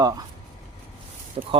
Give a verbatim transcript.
จะขอ